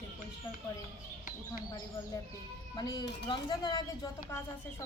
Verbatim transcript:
পরিষ্কার করে, উঠান বাড়িঘর লেপে, মানে রমজানের আগে যত কাজ আছে সব